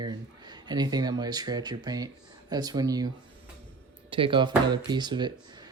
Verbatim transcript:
and anything that might scratch your paint. That's when you take off another piece of it.